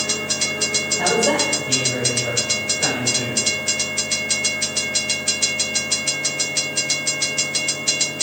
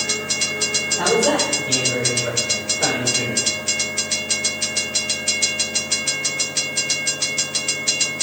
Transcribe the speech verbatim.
How is that? Being very interesting. Stunning scenery.